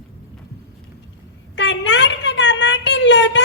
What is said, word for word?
ಕರ್ನಾಟಕದ Martin Luther